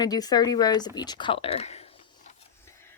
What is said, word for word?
I do thirty rows of each color.